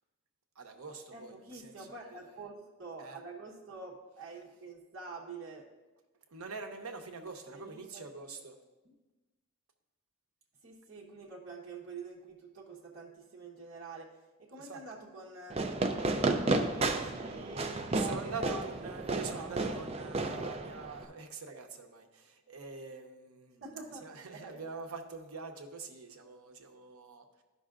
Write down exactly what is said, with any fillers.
Ad agosto È poi, nel pochissimo, poi ad senso... agosto, ad Eh, agosto è impensabile. non era nemmeno fine agosto, era proprio inizio agosto. Sì, sì, quindi proprio anche un periodo in cui tutto costa tantissimo in generale. E come ti è Esatto. andato con... Sono andato con... Io sono andato con la mia ex ragazza ormai. E, abbiamo fatto un viaggio così, siamo, siamo